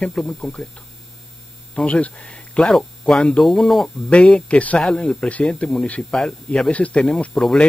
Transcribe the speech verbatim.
ejemplo muy concreto. Entonces, claro, cuando uno ve que sale el presidente municipal, y a veces tenemos problemas,